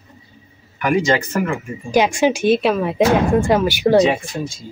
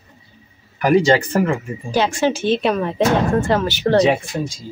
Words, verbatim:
खाली जैक्सन रख देते हैं। जैक्सन ठीक है, मैं क्या जैक्सन से मुश्किल हो जाएगा। जैक्सन ठीक